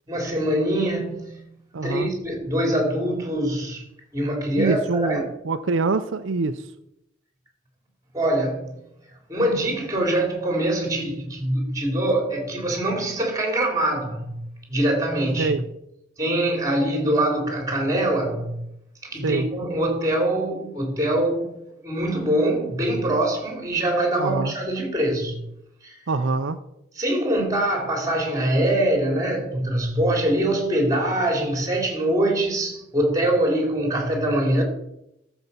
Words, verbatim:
uma semaninha, três, Aham. dois adultos e uma criança. Isso, um, uma criança, isso. Olha, uma dica que eu já de começo te, te, te dou é que você não precisa ficar em Gramado diretamente. Sei, Tem ali do lado a Canela, que tem sei. um hotel, hotel muito bom, bem próximo e já vai dar uma Aham, baixada de preço. aham. Sem contar a passagem aérea, né, o transporte ali, hospedagem, sete noites, hotel ali com café da manhã.